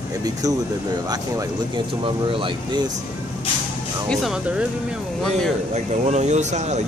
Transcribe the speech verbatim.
and be cool with the mirror. If I can't like look into my mirror like this. You talking about the rearview mirror or one yeah, mirror? Like the one on your side. Like,